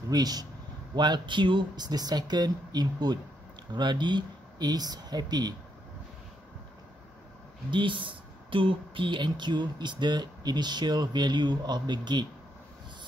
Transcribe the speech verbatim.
reach, while Q is the second input. Radhi is happy. This two P and Q is the initial value of the gate.